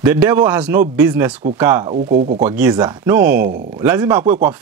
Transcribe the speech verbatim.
The devil has no business kukaa huko huko kwa giza. No, lazima akue kwa